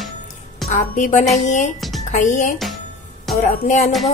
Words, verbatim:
आप भी बनाइए, खाइए और अपने अनुभव